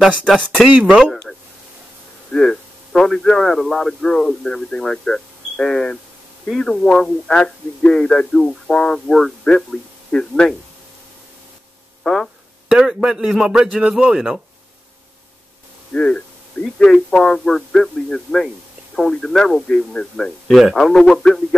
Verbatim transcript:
That's that's T, bro. Yeah. Tony Gerald had a lot of girls and everything like that. And he's the one who actually gave that dude Farnsworth Bentley his name. Huh? Derek Bentley's my brethren as well, you know. Yeah. He gave Farnsworth Bentley his name. Tony De Niro gave him his name. Yeah. I don't know what Bentley got.